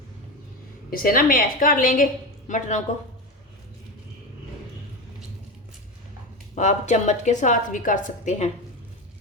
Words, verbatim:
इसे ना मैश कर लेंगे मटरों को। आप चम्मच के साथ भी कर सकते हैं।